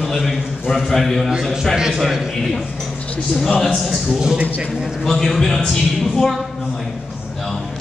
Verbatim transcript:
living what I'm trying to do, and I was like, I was trying to get started in media. She's like, oh, that's, that's cool. Well, have you ever been on T V before? And I'm like, no.